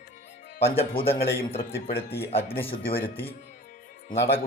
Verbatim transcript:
പഞ്ചഭൂതങ്ങളെയും തൃപ്തിപ്പെടുത്തി അഗ്നിശുദ്ധി വരുത്തി നട